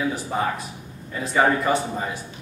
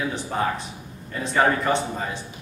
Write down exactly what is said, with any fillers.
in this box, and it's got to be customized.